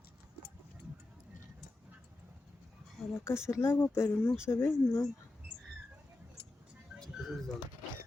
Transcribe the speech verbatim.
Acá es el lago, pero no se ve nada.